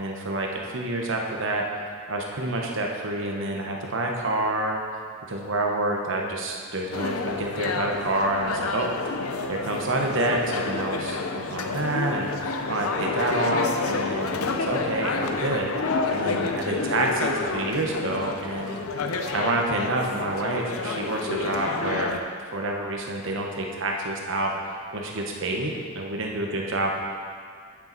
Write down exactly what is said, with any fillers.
And for like a few years after that, I was pretty much debt free, and then I had to buy a car because where I worked, I just there's no way to get there by the car, and I was like, oh, here comes a lot of debt, and I was ah, I paid that off, and it's okay, I'm good. And then tax up a few years ago, and ironically enough, my wife, she works a job where for whatever reason they don't take taxes out when she gets paid, and we didn't do a good job